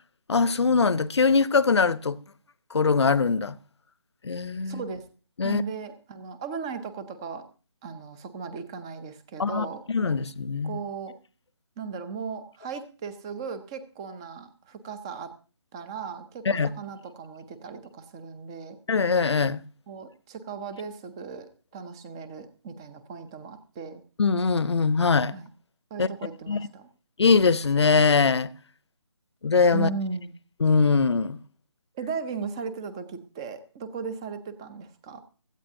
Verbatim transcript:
あ、そうなんだ。急に深くなるところがあるんだ。へそうです。え。なんね。で、あの、危ないとことかは、あの、そこまでいかないですけああ、ど、そうなんですね。こう、なんだろう、もう入ってすぐ結構な深さあったら、結構ええ、魚とかもいてたりとかするんで、ええ、ええ。こう近場ですぐ楽しめるみたいなポイントもあって、うんうんうん、はい。はい、そういうとこ行ってました。いいですね。羨うましい。ん。うん。え、ダイビングされてた時ってどこでされてたんですか？